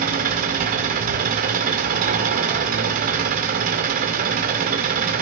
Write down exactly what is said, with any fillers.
(no speech)